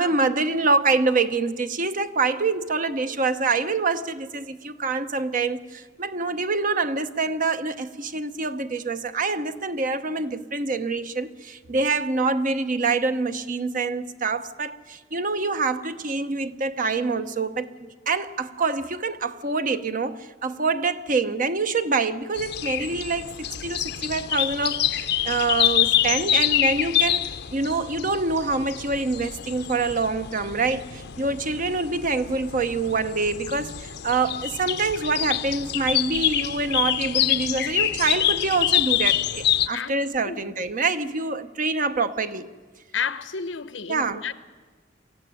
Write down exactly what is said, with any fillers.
My mother-in-law kind of against it. She's like, why to install a dishwasher? I will wash the dishes if you can't sometimes. But no, they will not understand the you know efficiency of the dishwasher. I understand they are from a different generation. They have not very relied on machines and stuffs. But you know, you have to change with the time also. But and of course, if you can afford it, you know, afford that thing, then you should buy it because it's merely like sixty to sixty-five thousand of uh, spend, and then you can you know you don't know how much you are investing for a long term, right? Your children would be thankful for you one day because uh, sometimes what happens might be you were not able to do so your child could be also do that after a certain time, right? If you train her properly. Absolutely. In Yeah. fact,